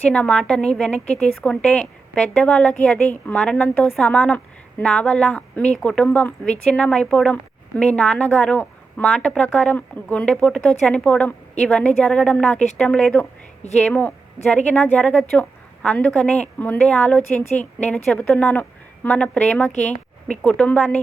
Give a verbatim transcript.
ఇచ్చిన మాటని వెనక్కి తీసుకుంటే పెద్దవాళ్ళకి అది మరణంతో సమానం. నా వల్ల మీ కుటుంబం విచ్ఛిన్నమైపోవడం, మీ నాన్నగారు మాట ప్రకారం గుండెపోటుతో చనిపోవడం, ఇవన్నీ జరగడం నాకు ఇష్టం లేదు. ఏమో జరిగినా జరగచ్చు. అందుకనే ముందే ఆలోచించి నేను చెబుతున్నాను. మన ప్రేమకి మీ కుటుంబాన్ని